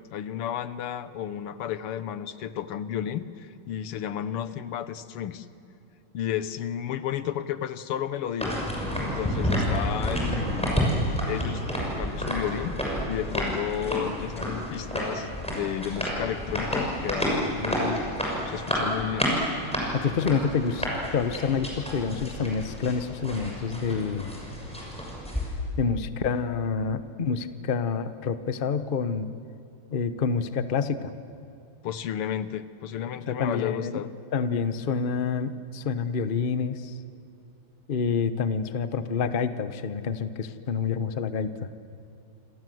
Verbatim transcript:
Hay una banda o una pareja de hermanos que tocan violín y se llama Nothing But Strings. Y es muy bonito porque pues es solo melodía. Entonces está ellos tocando su violín y de fondo están pistas de, de música electrónica que se escucha muy bien. A ti posiblemente te, gusta, te va a gustar Magis porque digamos ellos también mezclan esos elementos de, de música, música rock pesado con, eh, con música clásica. Posiblemente, posiblemente o sea, me también, vaya a gustar. También suenan, suenan violines, eh, también suena por ejemplo la gaita, o sea, hay una canción que suena muy hermosa, la gaita.